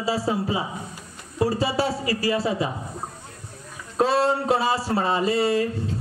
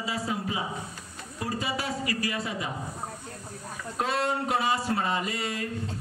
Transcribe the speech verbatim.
तास संपला. पुढचा तास इतिहासाचा. कोण कोणास म्हणाले